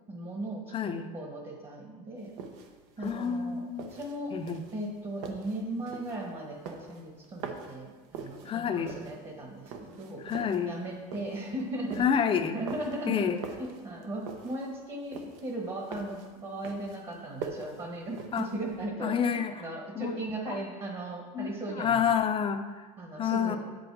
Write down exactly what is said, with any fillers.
あの物を作る方のデザインで、あのそれも、えー、とにねんまえぐらいまで会社に勤めてあの進めてたんですけど、はい、やめて、はいえー燃え尽きてる場合でなかったので、私はお金がないと貯金が足り、あの足りそうにはあのすぐ